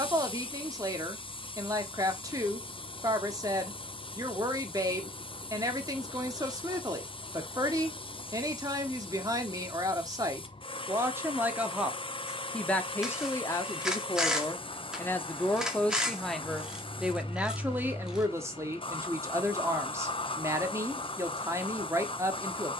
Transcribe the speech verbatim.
A couple of evenings later, in Lifecraft two, Barbara said, "You're worried, babe, and everything's going so smoothly. But Ferdy, anytime he's behind me or out of sight, watch him like a hawk." He backed hastily out into the corridor, and as the door closed behind her, they went naturally and wordlessly into each other's arms. "Mad at me? He'll tie me right up into a